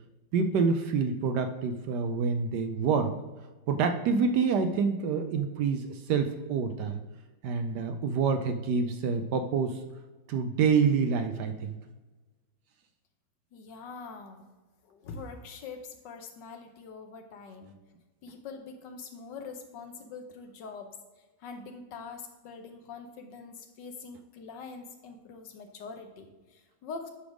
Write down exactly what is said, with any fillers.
People feel productive uh, when they work. Productivity, I think, uh, increase self-worth, uh, and uh, work gives uh, purpose to daily life, I think. Yeah, work shapes personality over time. People becomes more responsible through jobs, handling tasks, building confidence, facing clients improves maturity. Work